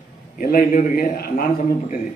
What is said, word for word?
ಎಲ್ಲ ಇಲ್ಲಿವರೆಗೆ ನಾನು ಸಂಬಂಧಪಟ್ಟಿದ್ದೀನಿ.